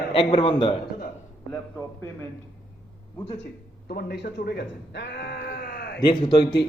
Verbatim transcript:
একবার বন্ধ laptop payment বুঝেছি তোমার নেশা চড়ে গেছে দেখ তুই তুই